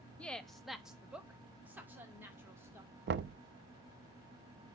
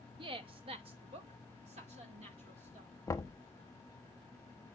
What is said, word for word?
Yes, that's the book. Such a natural start.